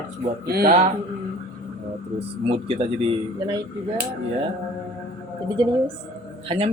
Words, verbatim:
buat kita, hmm. uh, terus mood kita jadi naik juga, ya. Jadi jenius. Hanya